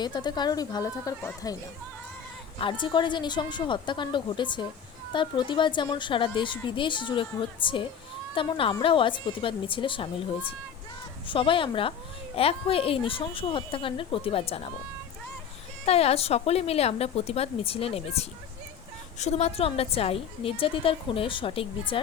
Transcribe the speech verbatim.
তাতে কারোরই ভালো থাকার কথাই না। আরজি করে যে নৃশংস হত্যাকাণ্ড ঘটেছে তার প্রতিবাদ যেমন সারা দেশ বিদেশ জুড়ে হচ্ছে, তেমন আমরাও আজ প্রতিবাদ মিছিলে সামিল হয়েছি। সবাই আমরা এক হয়ে এই নৃশংস হত্যাকাণ্ডের প্রতিবাদ জানাবো। তাই আজ সকলে মিলে আমরা প্রতিবাদ মিছিলে নেমেছি। শুধুমাত্র আমরা চাই নির্যাতিতার খুনের সঠিক বিচার